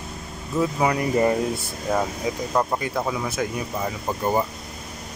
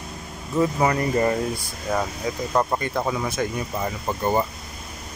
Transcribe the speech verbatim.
Good morning guys. Ayan, ito ipapakita ko naman sa inyo paano paggawa